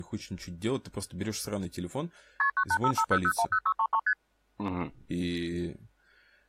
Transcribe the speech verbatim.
хочешь ничего делать, ты просто берешь сраный телефон и звонишь в полицию. Угу. И